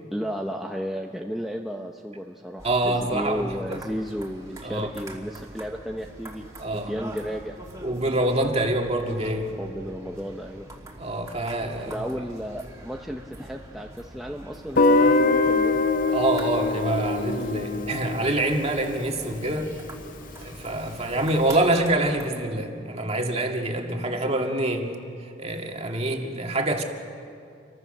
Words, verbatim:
لا لا، هي جايبين لعيبة سوبر بصراحة، اه الصراحه تريزيجيه منطقي. وزيزو وبن اه شرقي، ولسه في لعيبة تانية هتيجي، اه وديانج راجع، وبن رمضان تقريبا برضو جاي. هو بن رمضان أيوة. اه ف ده أول ماتش الافتتاحية بتاع كأس العالم أصلا يبقى الأهلي وإنتر ميامي. اه اه يبقى عليه ال- عليه العين بقى لان ميسي وكده. ف... فيا عمي والله انا اشجع الاهلي باذن الله، يعني انا عايز الاهلي يقدم حاجه حلوه، لان آه، يعني ايه حاجه